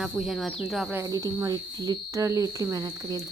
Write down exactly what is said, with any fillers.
પૂજાની વાત મિત્રો આપણે એડિટિંગમાં લિટરલી એટલી મહેનત કરીએ